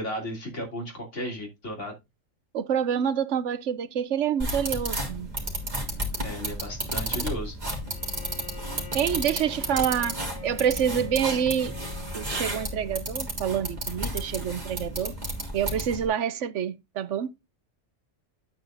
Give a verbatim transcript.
nada, ele fica bom de qualquer jeito, do nada. O problema do tambaqui daqui é que ele é muito oleoso. É, ele é bastante oleoso. Ei, deixa eu te falar, eu preciso ir bem ali. Chegou um entregador, falando em comida, chegou um entregador. E eu preciso ir lá receber, tá bom?